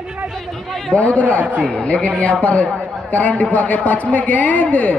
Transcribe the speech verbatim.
बहुत अच्छी, लेकिन यहाँ पर करण डिपा के पक्ष में गेंद